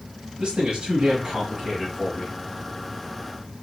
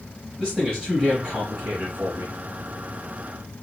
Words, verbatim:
This thing is too damn complicated for me.